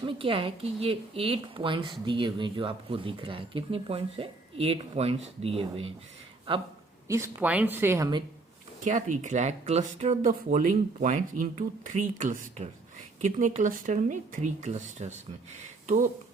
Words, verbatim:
इसमें क्या है कि ये एट पॉइंट्स दिए हुए हैं जो आपको दिख रहा है। कितने पॉइंट्स है? एट पॉइंट्स दिए हुए हैं। अब इस पॉइंट से हमें क्या दिख रहा है? Cluster the following points into three clusters. कितने क्लस्टर में? थ्री क्लस्टर्स में। तो